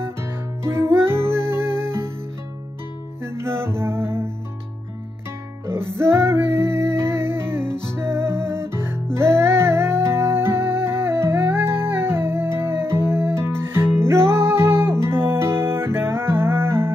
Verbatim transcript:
We will live in the light of the risen Lamb. No